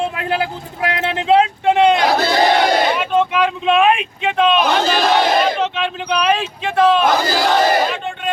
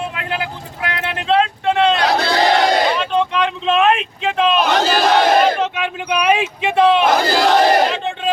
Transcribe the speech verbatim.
మహిళలకు ఉచిత ప్రయాణాన్ని వెంటనే ఆటో కార్మికుల ఐక్యత ఆటో కార్మికుల ఐక్యత